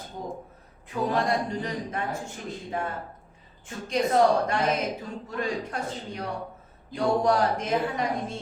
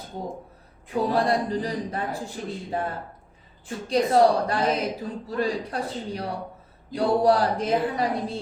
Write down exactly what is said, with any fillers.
고 교만한 눈은 낮추시리이다. 주께서 나의 등불을 켜시며 여호와 내 하나님이